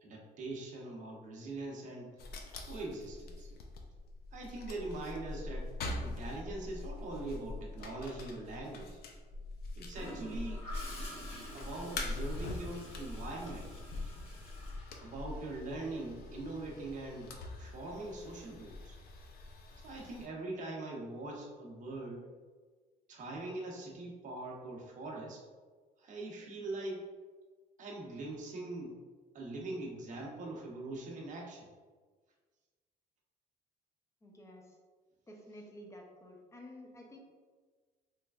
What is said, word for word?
adaptation, about resilience and coexistence. I think they remind us that intelligence is not only about technology or language, it's actually about observing your environment, about your learning, innovating, and forming social groups. So I think every time I watch a bird thriving in a city park or forest, I feel like I'm glimpsing a living example of evolution in action. Yes, definitely that could. And I think